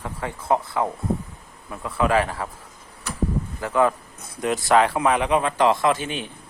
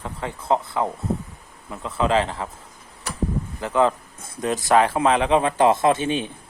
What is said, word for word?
ค่อยๆเคาะเข้ามันก็เข้าได้นะครับแล้วก็เดินสายเข้ามาแล้วก็มาต่อเข้าที่นี่